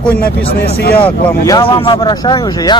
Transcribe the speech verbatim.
Конь написано, если я к вам обращаюсь. Я вам обращаю уже. Я